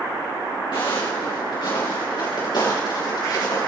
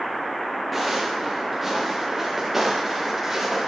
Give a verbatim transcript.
(no speech)